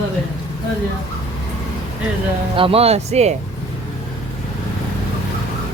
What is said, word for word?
આમાં છે